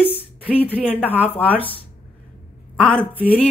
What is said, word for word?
These three, three and a half hours are very